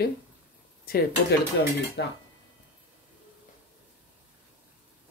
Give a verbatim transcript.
சரி போட்டு எடுக்க வேண்டியதுதான்.